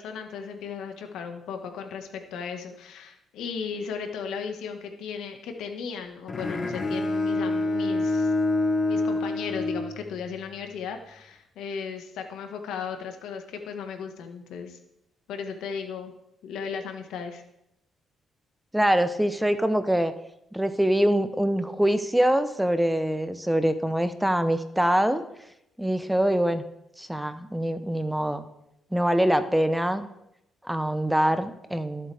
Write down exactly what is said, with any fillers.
persona, entonces empiezas a chocar un poco con respecto a eso. Y sobre todo la visión que tiene, que tenían, o bueno, no sé, tienen mis, am- mis, mis compañeros, digamos, que estudias en la universidad, eh, está como enfocado a otras cosas que pues no me gustan. Entonces, por eso te digo lo de las amistades. Claro, sí, yo ahí como que recibí un, un juicio sobre, sobre como esta amistad y dije, uy, bueno, ya, ni, ni modo, no vale la pena ahondar en,